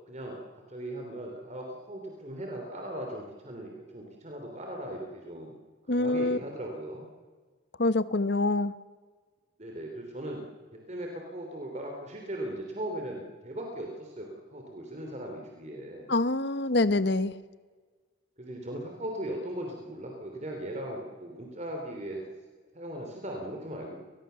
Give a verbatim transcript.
그냥 갑자기 하면 "아 카카오톡 좀 해라. 깔아라 좀 귀찮으니까. 좀 귀찮아도 깔아라." 이렇게 좀 강하게 음. 얘기를 하더라고요. 그러셨군요. 네네. 그래서 저는 걔 때문에 카카오톡을 깔았고 실제로 인제 처음에는 걔밖에 없었어요 카카오톡을 쓰는 사람이 주위에. 아 네네네. 그래서 이제 저는 카카오톡이 어떤 건지도 몰랐고요. 그냥 얘랑 뭐 문자하기 위해 스 사용하는 수단 요렇게만 알고